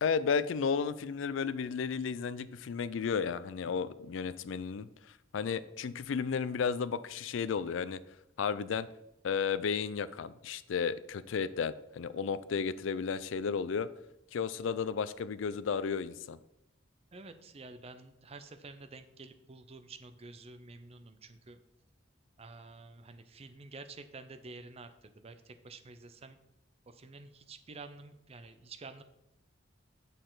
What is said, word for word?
Evet, belki Nolan'ın filmleri böyle birileriyle izlenecek bir filme giriyor ya, hani o yönetmeninin. Hani çünkü filmlerin biraz da bakışı şey de oluyor, hani harbiden e, beyin yakan, işte kötü eden, hani o noktaya getirebilen şeyler oluyor ki o sırada da başka bir gözü de arıyor insan. Evet, yani ben her seferinde denk gelip bulduğum için o gözü memnunum. Çünkü eee, hani filmin gerçekten de değerini arttırdı. Belki tek başıma izlesem o filmlerin hiçbir anlam yani hiçbir anlam